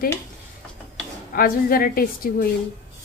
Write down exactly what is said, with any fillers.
ते अजून जरा टेस्टी होईल.